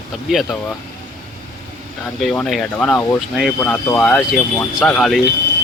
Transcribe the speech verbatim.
તબિયત હવે કારણ કે એને હેડવાના હોશ નહીં, પણ આ તો આવ્યા છીએ મોનસા ખાલી